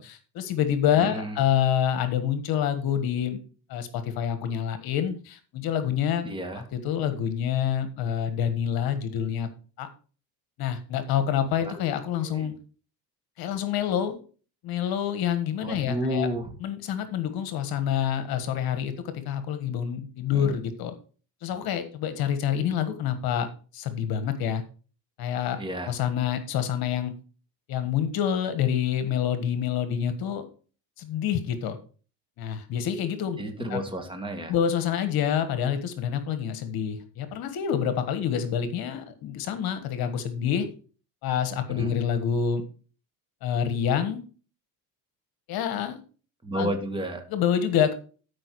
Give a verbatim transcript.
Terus tiba-tiba, Mhm. eee, ada muncul lagu di, eee, Spotify yang aku nyalain, muncul lagunya Iya. waktu itu lagunya, eee, Danila judulnya Tak. Nah, nggak tahu kenapa itu kayak aku langsung Oke. kayak langsung mellow, mellow yang gimana ya, kayak Waduh. men sangat mendukung suasana, eee, sore hari itu ketika aku lagi bangun tidur Mhm. gitu. Terus aku kayak coba cari-cari, "Ini lagu kenapa sedih banget ya?" Kayak Iya. suasana suasana yang yang muncul dari melodi-melodinya tuh sedih gitu. Nah, biasanya kayak gitu, Jadi eee, terbawa suasana ya? kebawa suasana aja, padahal itu sebenarnya aku lagi nggak sedih. Ya pernah sih beberapa kali juga sebaliknya sama, ketika aku sedih, pas aku Mhm. dengerin lagu, eee, Riang ya lag Kebawa juga. kebawa juga.